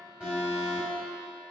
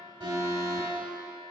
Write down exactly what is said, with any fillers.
(no speech)